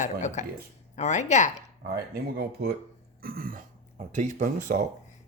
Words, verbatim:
Okay. Yes. All right, got it. All right, then we're going to put a teaspoon of salt.